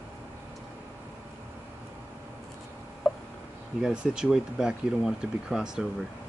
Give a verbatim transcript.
You got to situate the back. You don't want it to be crossed over.